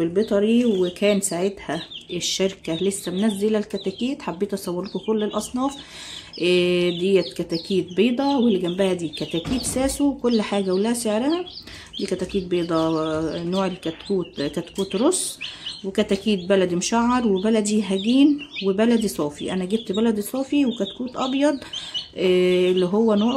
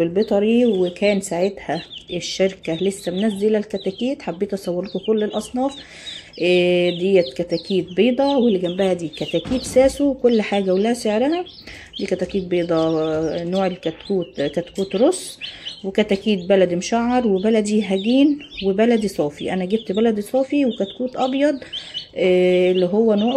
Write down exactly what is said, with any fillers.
البيطري، وكان ساعتها الشركة لسه منزلة الكتاكيت. حبيت اصور لكم كل الاصناف. إيه ديت كتاكيت بيضة، واللي جنبها دي كتاكيت ساسو، كل حاجة ولها سعرها. دي كتاكيت بيضة نوع الكتكوت كتكوت رص، وكتاكيت بلدي مشعر، وبلدي هجين، وبلدي صافي. انا جبت بلدي صافي وكتكوت ابيض إيه اللي هو نوع